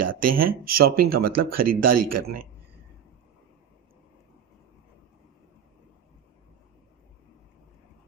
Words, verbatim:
जाते हैं। शॉपिंग का मतलब खरीदारी करने।